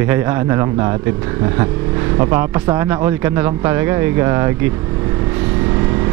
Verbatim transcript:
Hayaan na lang natin. Mapapasana all ka na lang talaga eh, gagi.